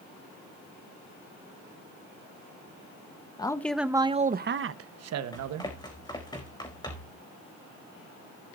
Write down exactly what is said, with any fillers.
I'll give him my old hat, said another.